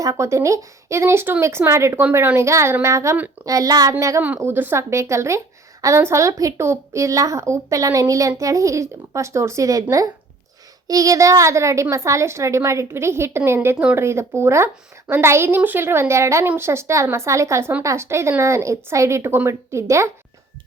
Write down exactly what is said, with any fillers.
ಹಾಕೋತೀನಿ. ಇದನ್ನಿಷ್ಟು ಮಿಕ್ಸ್ ಮಾಡಿ ಇಟ್ಕೊಂಡ್ಬಿಡೋಣ. ಈಗ ಅದ್ರ ಮ್ಯಾಗ ಎಲ್ಲ ಆದ್ಮ್ಯಾಗ ಉದುರ್ಸಾಕ್ ಬೇಕಲ್ರಿ, ಅದೊಂದು ಸ್ವಲ್ಪ ಹಿಟ್ಟು ಉಪ್ಪು ಇಲ್ಲ ಉಪ್ಪೆಲ್ಲ ನೆನಿಲಿ ಅಂತೇಳಿ ಫಸ್ಟ್ ತೋರಿಸಿದೆ ಇದನ್ನ. ಈಗಿದ ಅದು ರೆಡಿ ಮಸಾಲೆ ಅಷ್ಟು ರೆಡಿ ಮಾಡಿ ಇಟ್ವಿ ರೀ. ಹಿಟ್ಟು ನೆಂದೈತೆ ನೋಡ್ರಿ. ಇದು ಪೂರ ಒಂದು ಐದು ನಿಮಿಷ ಇಲ್ರಿ, ಒಂದು ಎರಡು ನಿಮಿಷ ಅಷ್ಟೇ ಅದು ಮಸಾಲೆ ಕಲ್ಸೊಂಬಿಟ್ಟು ಅಷ್ಟೇ ಇದನ್ನು ಸೈಡ್ ಇಟ್ಕೊಂಡ್ಬಿಟ್ಟಿದ್ದೆ.